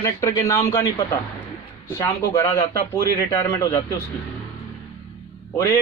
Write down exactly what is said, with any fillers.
Collector के नाम का नहीं पता, शाम को घर आ जाता, पूरी रिटायरमेंट हो जाती उसकी। और एक